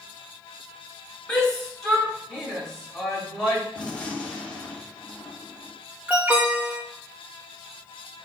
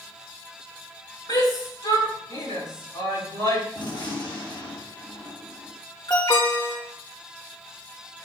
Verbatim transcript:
Mister Penis, I'd like...